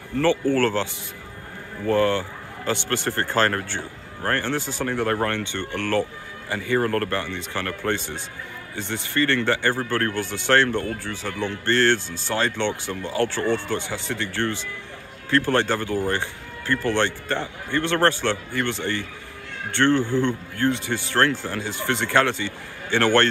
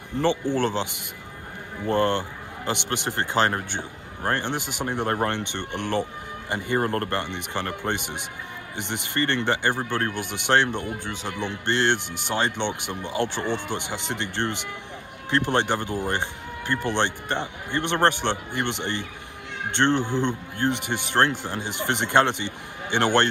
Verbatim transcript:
not all of us were a specific kind of Jew, right? And this is something that I run into a lot and hear a lot about in these kind of places, is this feeling that everybody was the same, that all Jews had long beards and side locks, and the ultra-Orthodox Hasidic Jews, people like David Ulrich, people like that. He was a wrestler. He was a Jew who used his strength and his physicality in a way